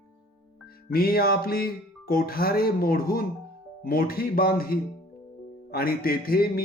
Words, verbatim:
मी आपली कोठारे मोढून मोठी बांधीन आणि तेथे मी